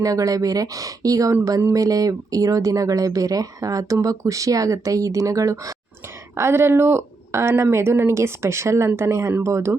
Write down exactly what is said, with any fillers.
ದಿನಗಳೇ ಬೇರೆ, ಈಗ ಅವ್ನು ಬಂದ ಮೇಲೆ ಇರೋ ದಿನಗಳೇ ಬೇರೆ. ತುಂಬ ಖುಷಿ ಆಗುತ್ತೆ ಈ ದಿನಗಳು. ಅದರಲ್ಲೂ ನಮ್ಮ ಯದು ನನಗೆ ಸ್ಪೆಷಲ್ ಅಂತಲೇ ಅನ್ಬೋದು.